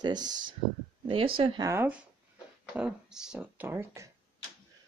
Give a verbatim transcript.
this. They also have, oh, it's so dark.